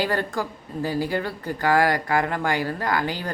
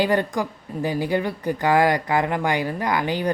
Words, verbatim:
அனைவருக்கும் இந்த நிகழ்வுக்கு கா காரணமாக இருந்த அனைவரும்